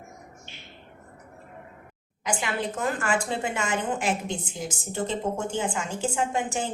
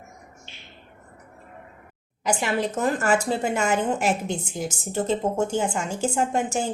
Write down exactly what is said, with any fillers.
अस्सलाम वालेकुम। आज मैं बना रही हूँ एग बिस्किट्स जो कि बहुत ही आसानी के साथ बन जाएंगे।